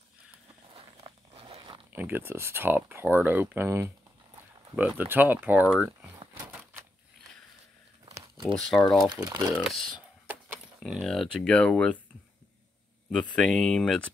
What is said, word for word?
and get this top part open. But the top part, we'll start off with this. Yeah, to go with the theme, it's